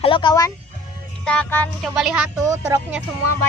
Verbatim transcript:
Halo kawan, kita akan coba lihat tuh truknya semua.